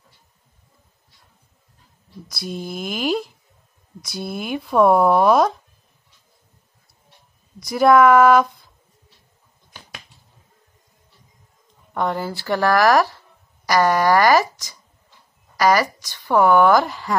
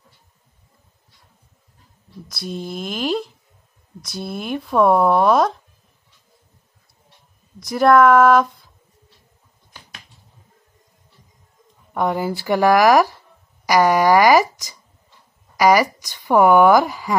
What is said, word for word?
G, G for giraffe. Orange color. H, H for hand.